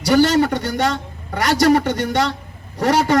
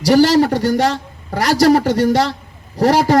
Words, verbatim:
ಜಿಲ್ಲಾ ಮಟ್ಟದಿಂದ ರಾಜ್ಯ ಮಟ್ಟದಿಂದ ಹೋರಾಟ